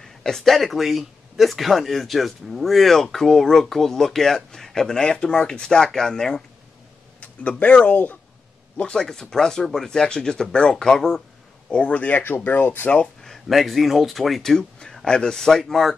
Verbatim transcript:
Aesthetically, this gun is just real cool, real cool to look at. Have an aftermarket stock on there. The barrel looks like a suppressor, but it's actually just a barrel cover over the actual barrel itself. Magazine holds twenty-two. I have a Sightmark